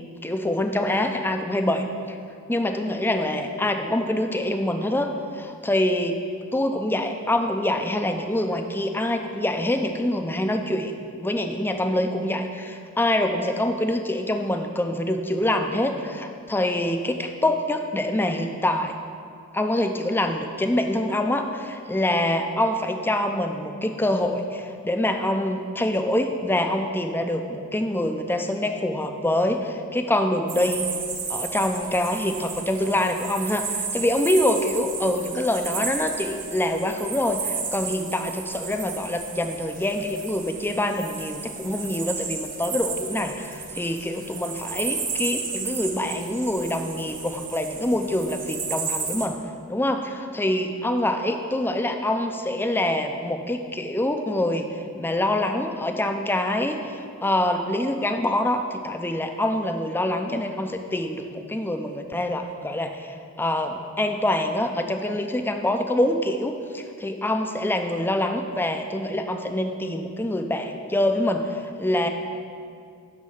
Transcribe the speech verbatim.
kiểu phụ huynh châu Á thì ai cũng hay bị, nhưng mà tôi nghĩ rằng là ai cũng có một cái đứa trẻ trong mình hết á. Thì tôi cũng dạy, ông cũng dạy, hay là những người ngoài kia ai cũng dạy hết, những cái người mà hay nói chuyện với nhà, những nhà tâm lý cũng dạy. Ai rồi cũng sẽ có một cái đứa trẻ trong mình cần phải được chữa lành hết. Thì cái cách tốt nhất để mà hiện tại ông có thể chữa lành được chính bản thân ông á, là ông phải cho mình một cái cơ hội để mà ông thay đổi, và ông tìm ra được một cái người người ta xứng đáng phù hợp với cái con đường đi ở trong cái hiện thực và trong tương lai này của ông ha. Tại vì ông biết rồi, kiểu ừ những cái lời nói đó nó chỉ là quá khứ rồi, còn hiện tại thực sự ra mà gọi là dành thời gian cho những người mà chê bai mình nhiều chắc cũng không nhiều đâu. Tại vì mình tới cái độ tuổi này thì kiểu tụi mình phải kiếm những cái người bạn, những người đồng nghiệp, hoặc là những cái môi trường làm việc đồng hành với mình, đúng không? Thì ông vậy, tôi nghĩ là ông sẽ là một cái kiểu người mà lo lắng ở trong cái uh, lý thuyết gắn bó đó. Thì tại vì là ông là người lo lắng cho nên ông sẽ tìm được một cái người mà người ta là gọi là uh, an toàn á. Ở trong cái lý thuyết gắn bó thì có bốn kiểu, thì ông sẽ là người lo lắng, và tôi nghĩ là ông sẽ nên tìm một cái người bạn chơi với mình là